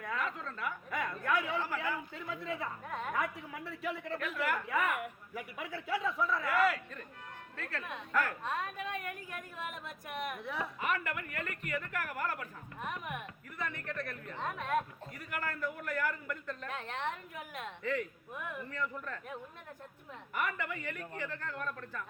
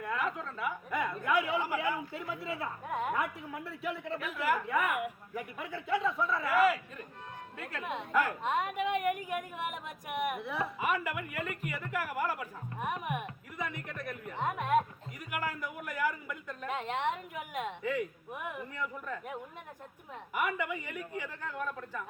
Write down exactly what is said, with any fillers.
தெரியுமா தெரியாதா? நாட்டுக்கு மன்னர் கேள்வி கிடையாது படுக்கிற கேள்றா சொல்றாரு. ஆண்டவன் எலிக்கு எதுக்கு வாழ பச்சான்? ஆண்டவன் எலிக்கு எதுக்காக வாழ பச்சான்? ஆமா, இதுதான் நீ கேட்ட கேள்வியா? ஆமா. இதுக்கான இந்த ஊர்ல யாருக்கும் பதில் தெரியல. யாரும் சொல்ல. ஏய் உண்மையா சொல்ற? ஏய் உண்மைதான் சத்தியமா. ஆண்டவன் எலிக்கு எதுக்காக வாழ பச்சான்?